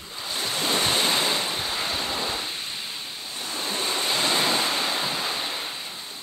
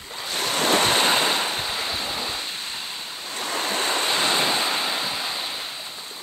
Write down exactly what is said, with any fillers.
(no speech)